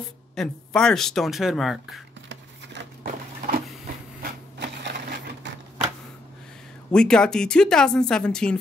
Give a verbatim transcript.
and Firestone trademark. We got the two thousand seventeen